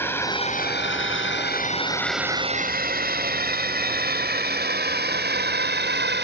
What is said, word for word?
(no speech)